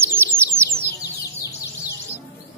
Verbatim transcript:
(no speech)